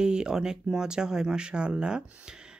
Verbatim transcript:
এই অনেক মজা হয় মাশাআল্লাহ।